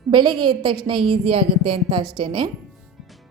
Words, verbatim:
ಬೆಳಗ್ಗೆ ಎದ್ದ ತಕ್ಷಣ ಈಸಿ ಆಗುತ್ತೆ ಅಂತ ಅಷ್ಟೇ.